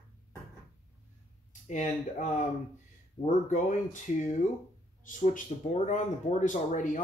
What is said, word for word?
And um, we're going to switch the board on. The board is already on.